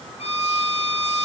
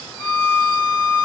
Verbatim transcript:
(no speech)